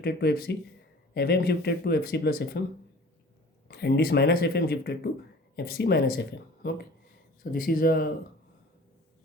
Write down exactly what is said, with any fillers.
to F C, F M shifted to F C plus F M, and this minus F M shifted to F C minus F M. Okay, so this is a